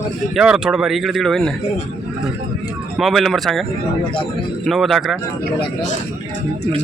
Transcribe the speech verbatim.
यावर थोडंफार इकडे तिकडे होईल ना. मोबाईल नंबर सांगा. नव्वद अकरा